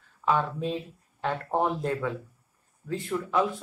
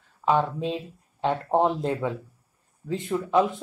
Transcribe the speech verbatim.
are made at all levels. We should also